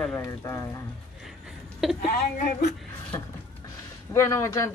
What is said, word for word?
Bueno, muchachos.